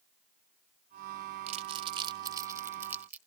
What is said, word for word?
(no speech)